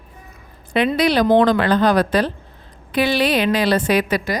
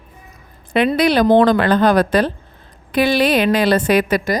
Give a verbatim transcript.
ரெண்டு இல்லை மூணு மிளகா வத்தல் கிள்ளி எண்ணெயில் சேர்த்துட்டு